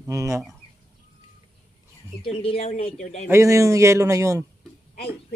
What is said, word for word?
Nga. Itong dilaw na ito. Ayun yung yellow na yun. Ay.